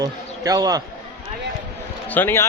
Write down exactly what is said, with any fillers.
क्या हुआ सर? नहीं